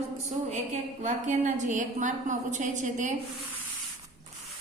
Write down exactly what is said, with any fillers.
શું એક એક વાક્યના જે એક માર્કમાં પૂછાય છે તે